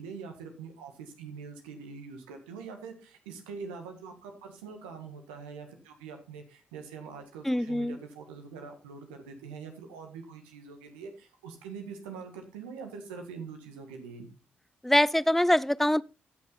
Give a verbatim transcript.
या फिर अपनी ऑफ़िस ईमेल्स के लिए यूज़ करते हो या फिर इसके अलावा जो आपका पर्सनल काम होता है या फिर जो भी आपने जैसे हम आजकल हुँ, सोशल मीडिया हुँ। पे फ़ोटोज़ वगैरह अपलोड कर देते हैं या फिर और भी कोई चीज़ों के लिए, उसके लिए भी इस्तेमाल करते हो या फिर सिर्फ़ इन दो चीज़ों के लिए ही? वैसे तो मैं सच बताऊँ